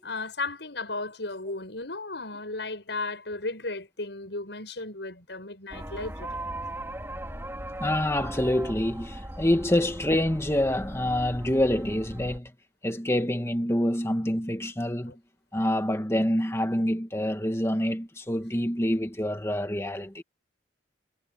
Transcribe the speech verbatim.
Uh, something about your own, you know, like that regret thing you mentioned with the midnight library. Ah, absolutely. It's a strange uh, uh, duality, isn't it? Escaping into something fictional, uh, but then having it uh, resonate so deeply with your uh, reality.